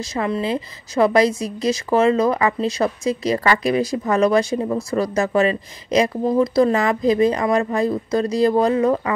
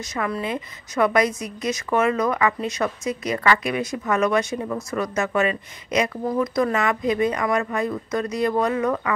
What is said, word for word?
সামনে সবাই জিজ্ঞেস করলো আপনি সবচেয়ে কাকে বেশি ভালোবাসেন এবং শ্রদ্ধা করেন। এক মুহূর্ত না ভেবে আমার ভাই উত্তর দিয়ে বলল